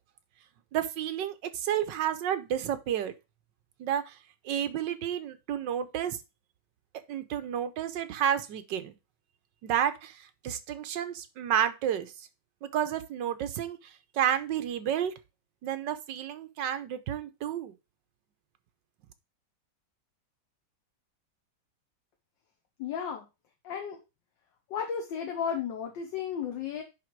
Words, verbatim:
The feeling itself has not disappeared. The ability to notice to notice it has weakened. That distinctions matters, because if noticing can be rebuilt, then the feeling can return too. Yeah, and what you said about noticing react